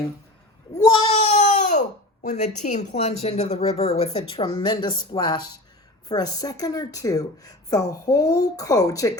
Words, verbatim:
Whoa! When the team plunged into the river with a tremendous splash. For a second or two, the whole coach